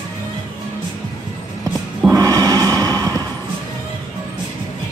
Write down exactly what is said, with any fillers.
(no speech)